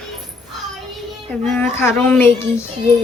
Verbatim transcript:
Hadi bakalım Maggie.